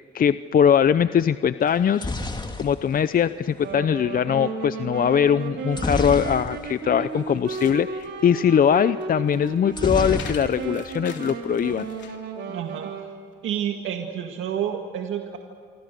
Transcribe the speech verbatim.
que probablemente en cincuenta años, como tú me decías, en cincuenta años yo ya no, pues no va a haber un, un carro a, a que trabaje con combustible, y si lo hay, también es muy probable que las regulaciones lo prohíban. Ajá. Y e incluso eso